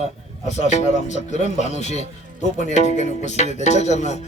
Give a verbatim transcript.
असा असणारा आमचा करण भानुशे तो पण या ठिकाणी उपस्थित आहे. त्याच्या चरणात